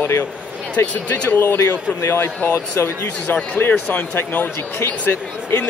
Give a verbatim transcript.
Audio takes the digital audio from the iPod, so it uses our clear sound technology, keeps it in the